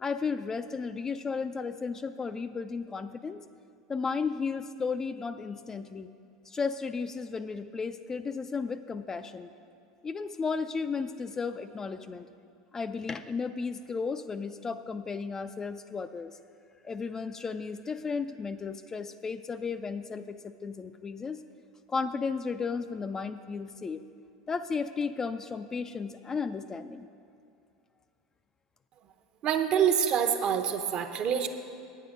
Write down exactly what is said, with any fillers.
I feel rest and reassurance are essential for rebuilding confidence. The mind heals slowly, not instantly. Stress reduces when we replace criticism with compassion. Even small achievements deserve acknowledgement. I believe inner peace grows when we stop comparing ourselves to others. Everyone's journey is different, mental stress fades away when self acceptance increases, confidence returns when the mind feels safe. That safety comes from patience and understanding. Mental stress also affects relationships.